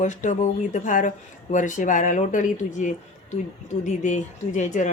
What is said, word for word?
गोष्ट बहुविध फार वर्षे बारा लोटली तुझे तु तुझी दे तुझे चरण